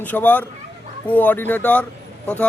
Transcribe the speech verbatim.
সভার কোঅর্ডিনেটর তথা